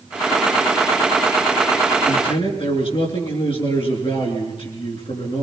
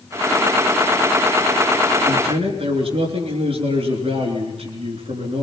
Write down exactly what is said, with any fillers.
Lieutenant, there was nothing in those letters of value to you from a